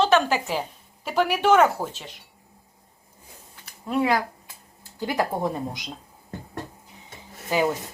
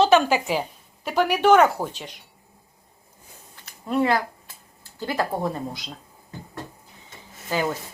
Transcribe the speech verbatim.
Що там таке? Ти помідора хочеш? Ні, тобі такого не можна. Це ось